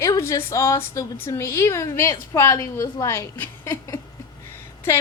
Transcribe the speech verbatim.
it was just all stupid to me. Even Vince probably was like